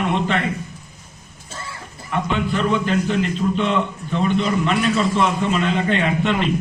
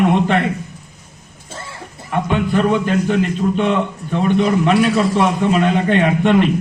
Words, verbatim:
होत आहे. आपण सर्व त्यांचं नेतृत्व जवळजवळ मान्य करतो असं म्हणायला काही अडचण नाही.